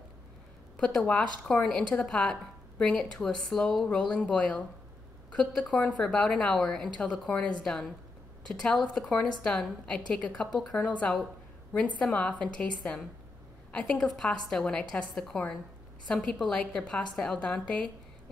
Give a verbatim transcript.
Put the washed corn into the pot, bring it to a slow rolling boil. Cook the corn for about an hour until the corn is done. To tell if the corn is done, I take a couple kernels out, rinse them off, and taste them. I think of pasta when I test the corn. Some people like their pasta al dente,